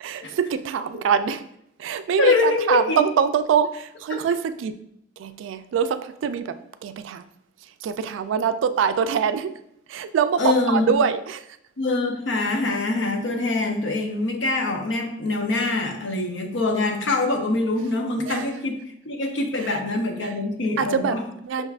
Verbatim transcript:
สะกิดถามกัน ไม่มีการถามตรงตรงตรงตรงค่อยๆสะกิดแกแกแล้วสักพักจะมีแบบแกไปถามแกไปถามว่านัดตัวตายตัวแทน แล้วมา เอบอกต่อด้วอยเออหาหาหาตัวแทนตัวเองไม่กล้าออกแนบแนวหน้าอะไรอย่างเงี้ยกลัวงานเข้าแบบก็ไม่รู้เนาะบางครั้งก็คิดนี่ก็คิดไปแบบนั้นเหมือนกันบางทีอาจจะแบบงาน